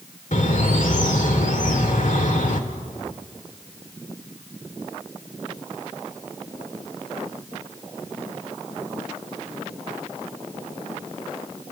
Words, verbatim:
(no speech)